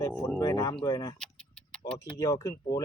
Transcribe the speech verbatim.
ได้ฝนด้วยน้ำด้วยนะออกทีเดียวครึ่งโปร